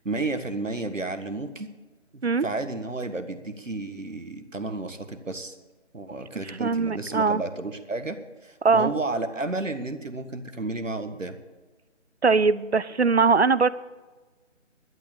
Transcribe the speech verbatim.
مية في المية بيعلموكي، امم. فعادي ان هو يبقى بيديكي تمن مواصلاتك بس. هو كده كده انت فاهمك لسه ما اه. طلعتلوش حاجة، اه. وهو على امل ان انت ممكن تكملي معاه قدام. طيب بس ما هو انا برضه